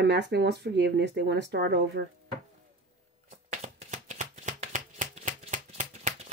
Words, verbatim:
Masculine wants forgiveness. They want to start over.